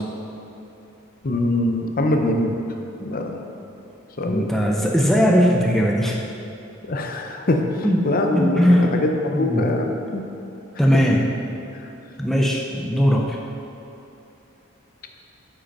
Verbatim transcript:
مم، عم الملوك. لا، انت سؤال. إز- ازاي عرفت الاجابه دي؟ لا، عم الملوك حاجات معروفة يعني. تمام. ماشي، دورك.